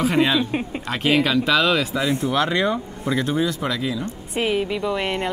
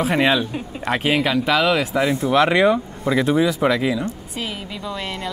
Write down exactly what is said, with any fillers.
Genial. Aquí encantado de estar en tu barrio, porque tú vives por aquí, ¿no? Sí, vivo en el